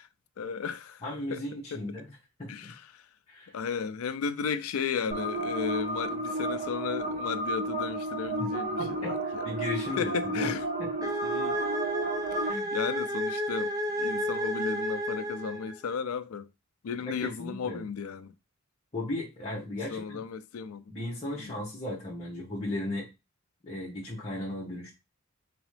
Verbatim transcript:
Ee, Hem müziğin içinde. Aynen. Hem de direkt şey yani e, ma- bir sene sonra maddiyata dönüştürebileceğim bir şey belki Bir yani. girişim yaptın değil mi? Hmm. Yani sonuçta insan hobilerinden para kazanmayı sever abi. Benim de Ya yazılım kesinlikle. hobimdi yani. Hobi yani gerçekten Sonradan mesleğim oldu. bir insanın Hmm. şansı zaten bence hobilerini e, geçim kaynağına dönüştürmek.